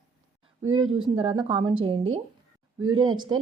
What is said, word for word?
Video చూసిన తర్వాత comment చేయండి. వీడియో నచ్చితే